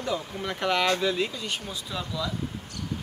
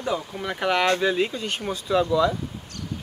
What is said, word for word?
Ó, como naquela árvore ali que a gente mostrou agora.